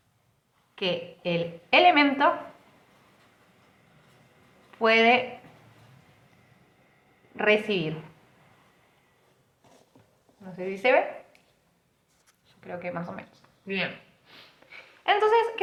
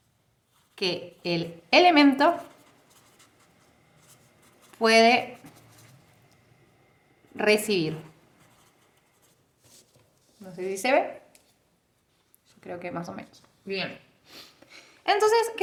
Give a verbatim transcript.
que el elemento puede recibir. No sé si se ve. Creo que más o menos. Bien. Entonces,